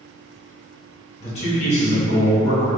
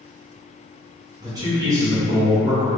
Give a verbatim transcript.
The two pieces of gold were